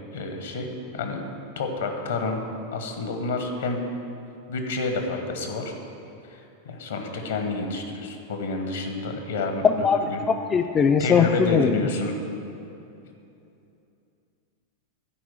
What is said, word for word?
e, şey yani toprak, tarım aslında bunlar hem bütçeye de faydası var. Yani sonuçta kendini yetiştiriyorsun. Hobinin dışında yarın Ama öbür abi gün çok keyifli. İnsan tecrübe de huzur buluyor. ediniyorsun.